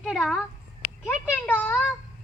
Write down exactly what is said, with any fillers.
கேட்டடா கேட்டேன்டா